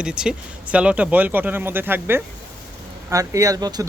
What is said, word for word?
দিচ্ছি। সালোয়ারটা বয়েল কটনের মধ্যে থাকবে, আর এই আসবে হচ্ছে